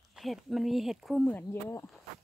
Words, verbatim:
เห็ดมันมีเห็ดคู่เหมือนเยอะ